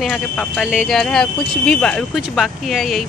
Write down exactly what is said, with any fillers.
यहाँ के पापा ले जा रहा है, कुछ भी बा, कुछ बाकी है यही